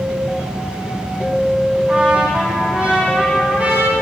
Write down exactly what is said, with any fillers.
(no speech)